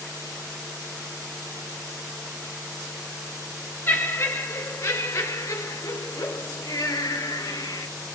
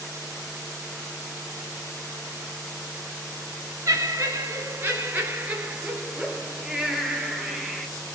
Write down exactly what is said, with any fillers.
(no speech)